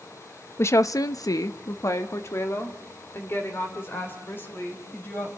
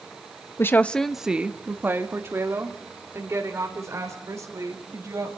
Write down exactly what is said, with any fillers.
"We shall soon see," replied Corchuelo, and getting off his ass briskly, he drew up